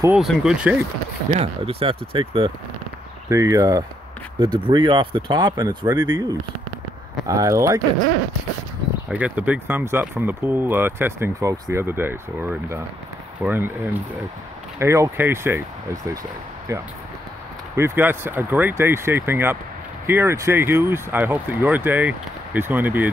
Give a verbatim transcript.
Pool's in good shape. Yeah, I just have to take the the uh, the debris off the top and it's ready to use. I like it. I get the big thumbs up from the pool uh, testing folks the other day, so we're in uh, we're in, in uh, A-OK shape, as they say. Yeah, we've got a great day shaping up here at Chez Hughes. I hope that your day is going to be a